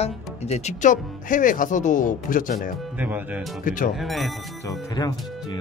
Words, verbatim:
이제 직접 해외 가서도 보셨잖아요. 네, 맞아요. 저도 그쵸? 해외에서 직접 대량 서식지